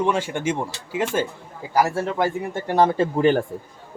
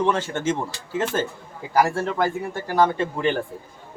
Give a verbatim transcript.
না সেটা দিব না, ঠিক আছে। কানেক্ট এন্টারপ্রাইজে কিন্তু একটা নাম একটা গুডেল আছে,